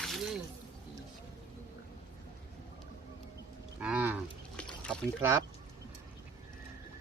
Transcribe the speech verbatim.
อ่าขอบคุณครับ